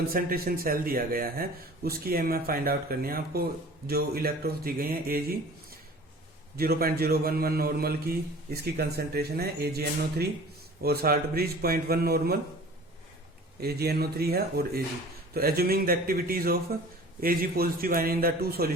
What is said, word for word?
Concentration cell दिया गया है उसकी एमएफ फाइंड आउट करनी है आपको। जो इलेक्ट्रॉन्स दी गई है एजी zero point zero one one normal की इसकी कंसंट्रेशन है ए जी एन ओ थ्री और salt bridge zero point one normal ए जी एन ओ थ्री है और एजी। तो assuming the activities of AG positive ion in the two solution